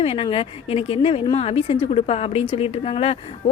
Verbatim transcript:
வேணாங்க, எனக்கு என்ன வேணுமோ அபி செஞ்சு கொடுப்பா அப்படின்னு சொல்லிட்டு இருக்காங்களா.